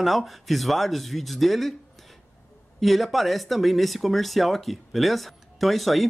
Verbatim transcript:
canal, fiz vários vídeos dele e ele aparece também nesse comercial aqui, beleza? Então é isso aí,